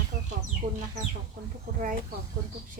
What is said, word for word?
ก็ขอบคุณนะคะขอบคุณทุกไลค์ขอบคุณทุกแชร์